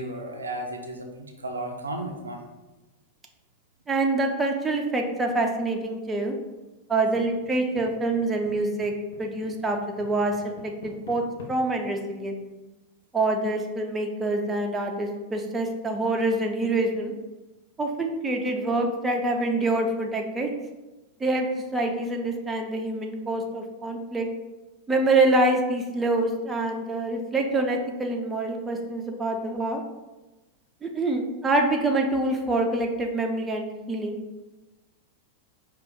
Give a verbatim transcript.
as it is a political or economic one. And the cultural effects are fascinating too. Uh, the literature, films, and music produced after the wars reflected both trauma and resilience. Authors, filmmakers, and artists processed the horrors and heroism, often created works that have endured for decades. They help societies understand the human cost of conflict, memorialize these laws, and uh, reflect on ethical and moral questions about the war. Art become a tool for collective memory and healing.